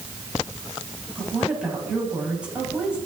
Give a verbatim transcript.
What about your words of wisdom?